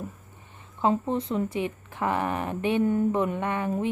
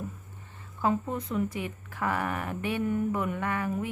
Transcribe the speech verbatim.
ของปูศูนย์เจ็ดค่ะเด่นบนล่างวิ่ง